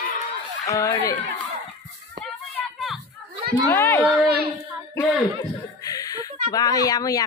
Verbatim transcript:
Alright. Hey! Ba, ya mo ya.